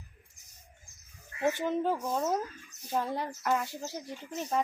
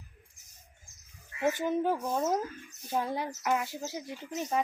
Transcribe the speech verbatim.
প্রচণ্ড গরম, জানলার আর আশেপাশে যেটুকুনি গাছ